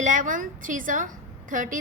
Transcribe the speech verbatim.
eleven threes are thirty.